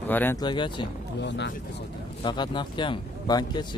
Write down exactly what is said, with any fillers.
Variantlargachi? Yo'q, naqdga sotamiz. Faqat naqdgami? Bankgachi?